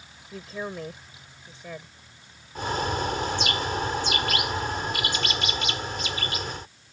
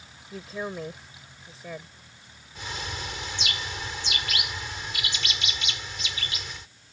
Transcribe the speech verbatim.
You kill me, he said.